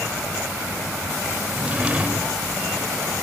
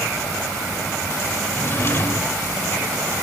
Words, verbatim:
(no speech)